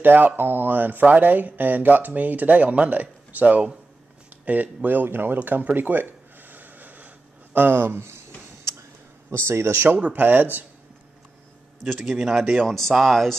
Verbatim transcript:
out on Friday and got to me today on Monday. So it will, you know, it'll come pretty quick. Um, let's see, the shoulder pads, just to give you an idea on size,